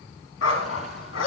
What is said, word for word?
(no speech)